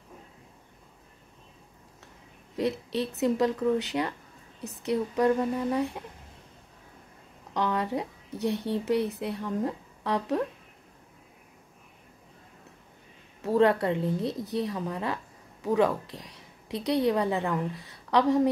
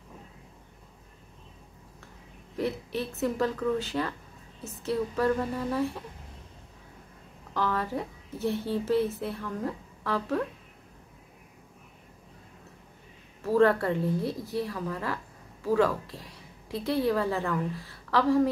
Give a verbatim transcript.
फिर एक simple crochet इसके ऊपर बनाना है और यहीं पे इसे हम अब पूरा कर लेंगे। ये हमारा पूरा हो गया है, ठीक है, ये वाला राउंड। अब हमें